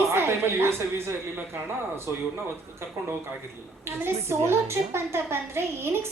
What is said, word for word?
ಆ ಟೈಮಲ್ಲಿ U S A visa ಇರಲಿಲ್ಲ ಕಾರಣ ಸೊ ಇವ್ರನ್ನ ಕರ್ಕೊಂಡು ಹೋಗಕ್ಕೆ ಆಗಿರಲಿಲ್ಲ. ಆಮೇಲೆ ಸೋಲೋ ಟ್ರಿಪ್ ಅಂತ ಬಂದ್ರೆ ಏನಕ್ಕೆ